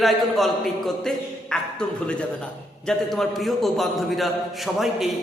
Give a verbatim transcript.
icon all click করতে একদম ভুলে যাবে না, যাতে তোমার প্রিয় ও বান্ধবীরা সবাই এই